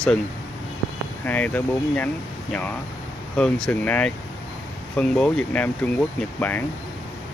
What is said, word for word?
Sừng hai tới bốn nhánh nhỏ hơn sừng nai, phân bố Việt Nam, Trung Quốc, Nhật Bản.